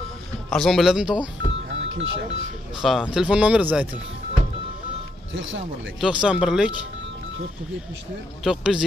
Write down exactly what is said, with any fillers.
Arzon bo'ladimi tog'a? Ha, kelishamiz. Ha, telefon nomeri ayting. to'qson birlik. to'qson birlik to'qqiz yuz yetmish to'rt